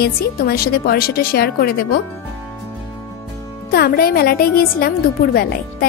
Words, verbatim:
নিয়েছি, তোমার সাথে পরে সেটা শেয়ার করে দেব। তো আমরা এই মেলাটায় গিয়েছিলাম দুপুর বেলায়, তাই